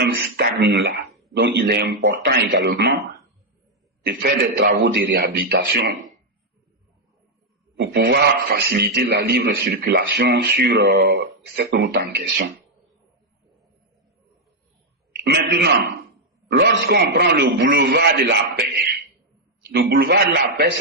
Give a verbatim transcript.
stagne là. Donc il est important également de faire des travaux de réhabilitation pour pouvoir faciliter la libre circulation sur euh, cette route en question. Maintenant, lorsqu'on prend le boulevard de la Paix, le boulevard de la Paix,